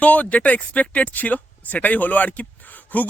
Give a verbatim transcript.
তো যেটা এক্সপেক্টেড ছিল সেটাই হলো আর কি। হুগো